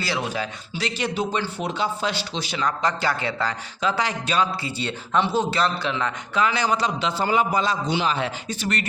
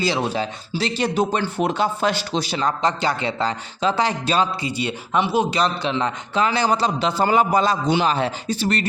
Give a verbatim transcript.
Clear हो जाए। देखिए दो पॉइंट फोर का फर्स्ट क्वेश्चन आपका क्या कहता है, कहता है ज्ञात कीजिए, हमको ज्ञात करना है। करने का मतलब दशमलव वाला गुना है। इस वीडियो